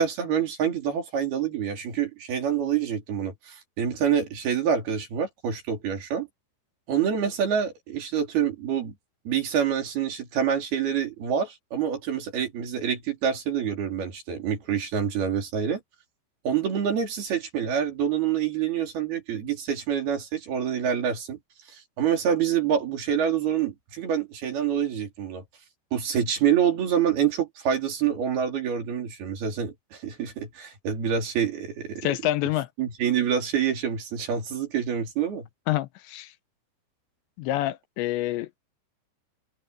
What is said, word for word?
dersler böyle sanki daha faydalı gibi ya. Çünkü şeyden dolayı diyecektim bunu. Benim bir tane şeyde de arkadaşım var, Koç'ta okuyan şu an. Onların mesela, işte, atıyorum bu bilgisayar mühendisliğinin, işte, temel şeyleri var ama atıyorum mesela elek bizde elektrik dersleri de görüyorum ben, işte, mikro işlemciler vesaire. Onda bunların hepsi seçmeli. Eğer donanımla ilgileniyorsan diyor ki git seçmeliden seç, oradan ilerlersin. Ama mesela bizde ba bu şeyler de zorun çünkü ben şeyden dolayı diyecektim bunu. Bu seçmeli olduğu zaman en çok faydasını onlarda gördüğümü düşünüyorum. Mesela sen ya biraz şey, eee, Seslendirme. şeyinde biraz şey yaşamışsın, şanssızlık yaşamışsın ama. Ya, eee